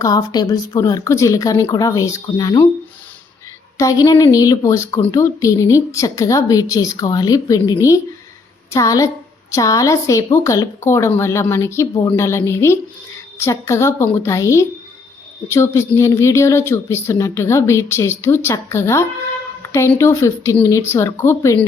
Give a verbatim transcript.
Half table spoon వరకు జీలకర్రని కూడా వేసుకున్నాను. తగినన్ని నీళ్లు పోసుకుంటూ దీనిని చక్కగా బీట్ చేసుకోవాలి. పిండిని చాలా చాలాసేపు కలుపుకోవడం వల్ల మనకి బోండాలు అనేవి చక్కగా పొంగుతాయి. చూపి నేను వీడియోలో చూపిస్తున్నట్టుగా బీట్ చేస్తూ చక్కగా టెన్ టు ఫిఫ్టీన్ మినిట్స్ వరకు పిండి